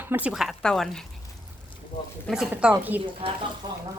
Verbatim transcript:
มันสิขาดตอนมันสิไปต่อคลิป